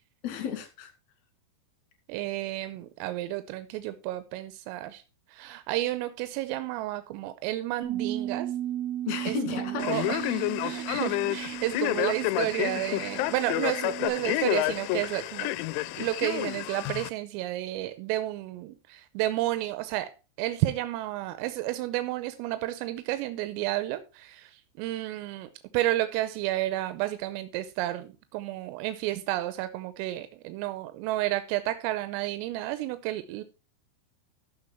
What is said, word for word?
Em, a ver, otro en que yo pueda pensar. Hay uno que se llamaba como El Mandingas. Es Ja. como, Vermögenden aus aller Welt es sehen como la Erwerb der historia maltesischen de, bueno, no es, Staatsbürgerschaft no es als la historia, sino que Gegenleistung es la- como für lo que dicen Investitionen. es la presencia de, de un demonio. O sea, él se llamaba, es, es un demonio, es como una personificación del diablo. Mm, pero lo que hacía era básicamente estar como enfiestado, o sea, como que no, no era que atacara a nadie ni nada, sino que él